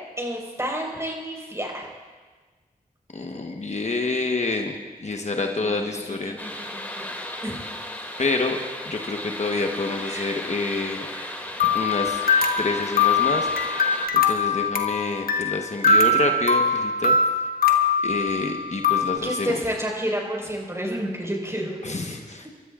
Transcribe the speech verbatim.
Está en reiniciar. Mm, bien, y esa era toda la historia. Pero yo creo que todavía podemos hacer eh, unas tres escenas más. Entonces déjame, te las envío rápido, Angelita, eh, y pues las Que usted hacemos. sea Shakira por siempre, es lo que yo quiero.